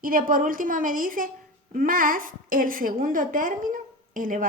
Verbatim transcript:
Y de por último me dice más el segundo término elevado